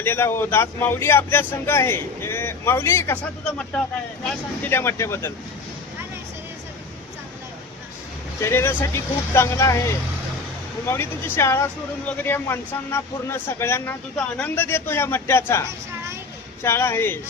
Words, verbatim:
आज माऊली आपल्या संघ आहे. माऊली, कसा तुझा मठ्ठा काय काय सांगतील या मठ्ठ्याबद्दल? शरीरासाठी खूप चांगला आहे. माऊली, तुमची शाळा सोडून वगैरे या माणसांना पूर्ण सगळ्यांना तुझा आनंद देतो या मठ्ठ्याचा. शाळा आहे.